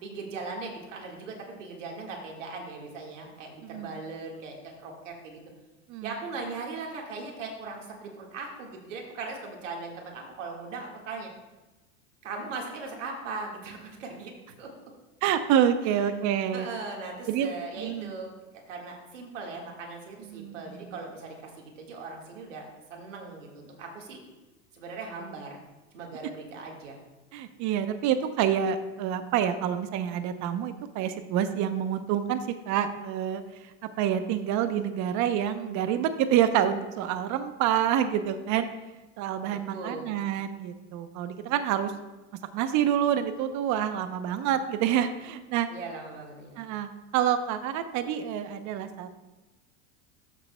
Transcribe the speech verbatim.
pinggir jalannya gitu kan ada juga, tapi pinggir jalannya nggak tendaan ya biasanya kayak Interbalen, kayak ke Kroket kayak gitu. Hmm. Ya aku nggak nyari lah kak, kayaknya kayak kurang serak di perut aku gitu. Jadi aku kadang suka bercandain teman aku kalau ngundang aku tanya, kamu masaknya masak apa gitu kayak gitu. Oke oke. Heeh, nah terus Jadi uh, ya itu hmm, karena simple ya, makanan sini tuh simple. Jadi kalau bisa dikasih gitu aja orang sini udah seneng gitu. Untuk aku sih sebenarnya hambar, cuma garam berita aja. iya tapi itu kayak, eee, apa ya, kalau misalnya ada tamu itu kayak situasi yang menguntungkan sih Kak, eee, apa ya, tinggal di negara yang nggak ribet gitu ya Kak, untuk soal rempah gitu kan, soal bahan Betul. makanan gitu. Kalau di kita kan harus masak nasi dulu dan itu tuh wah lama banget gitu ya. Nah Iya lama banget ya. heeh, kalau Kakak kan tadi, eee, adalah satu